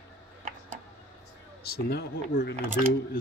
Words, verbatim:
So now what we're going to do is